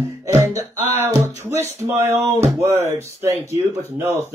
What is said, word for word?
and I'll twist my own words, thank you, but no